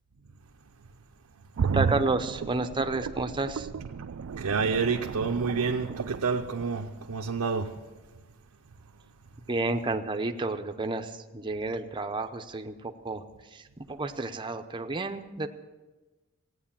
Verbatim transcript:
¿Qué tal, Carlos? Buenas tardes, ¿cómo estás? ¿Qué hay, Eric? Todo muy bien. ¿Tú qué tal? ¿Cómo, cómo has andado? Bien, cansadito porque apenas llegué del trabajo, estoy un poco, un poco estresado, pero bien, de